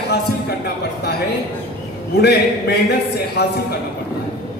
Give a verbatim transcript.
हासिल करना पड़ता है, उन्हें मेहनत से हासिल करना पड़ता है।